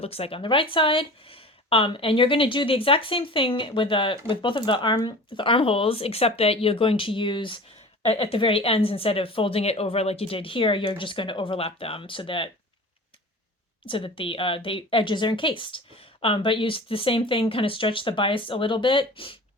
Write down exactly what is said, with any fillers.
looks like on the right side. Um, and you're going to do the exact same thing with the with both of the arm the armholes, except that you're going to use uh, at the very ends, instead of folding it over like you did here, you're just going to overlap them so that so that the uh, the edges are encased. Um, but use the same thing, kind of stretch the bias a little bit,